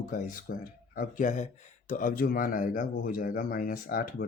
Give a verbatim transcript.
का स्क्वायर। अब क्या है, तो अब जो मान आएगा वो हो जाएगा माइनस आठ